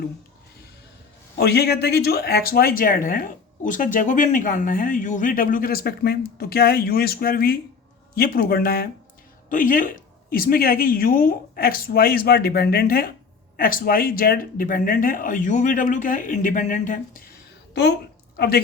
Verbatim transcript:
और ये कहते हैं कि जो एक्स वाई जेड है उसका जैकोबियन निकालना है यू वी डब्ल्यू के रेस्पेक्ट में, तो क्या है यू स्क्वायर वी, ये प्रूव करना है। तो ये इसमें क्या है कि यू एक्स वाई इस बार डिपेंडेंट है, एक्स वाई जेड डिपेंडेंट है और यू वी डब्ल्यू क्या है इंडिपेंडेंट है। तो अब देखिए